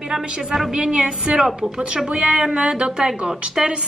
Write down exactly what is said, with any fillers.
Zbieramy się za robienie syropu. Potrzebujemy do tego cztery